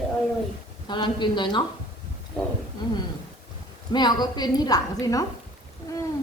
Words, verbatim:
อร่อยกำลังกินเลยเนาะแมวก็กินที่หลังสิเนาะ